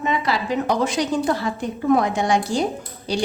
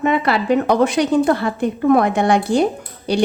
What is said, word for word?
আপনারা কাটবেন অবশ্যই কিন্তু হাতে একটু ময়দা লাগিয়ে